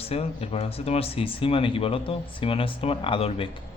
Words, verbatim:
এরপর হচ্ছে তোমার সি সি মানে কি বলো তো? সি মানে হচ্ছে তোমার আদর বেগ।